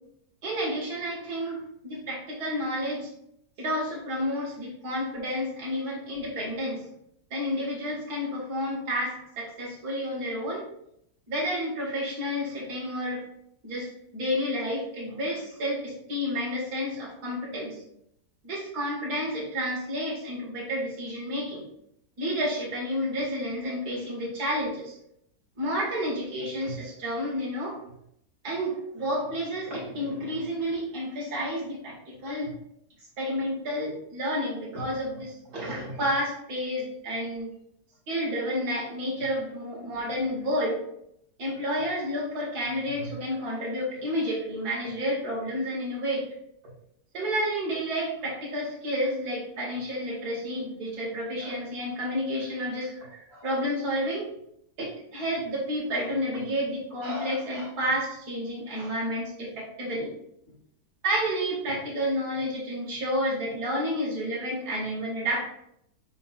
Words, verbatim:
In addition, I think the practical knowledge, it also promotes the confidence and even independence. When individuals can perform tasks successfully on their own, whether in professional setting or just daily life, it builds self-esteem and a sense of competence. This confidence, it translates into better decision making, leadership, and even resilience in facing the challenges. Modern education system, you know, and workplaces, it increasingly emphasize the practical experimental learning because of this fast paced and skill driven na- nature of mo- modern world. Employers look for candidates who can contribute immediately, manage real problems, and innovate. Similarly, in daily life, practical skills like financial literacy, digital proficiency, and communication or just problem solving, it helps the people to navigate the complex and fast changing environments effectively. Finally, practical knowledge, it ensures that learning is relevant and even adaptable.